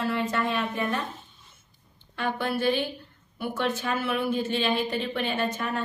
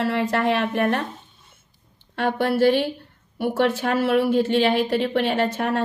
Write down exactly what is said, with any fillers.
बनवायचा आहे आपल्याला। आपण जरी उकड छान मळून घेतलेली आहे तरी पण याला छान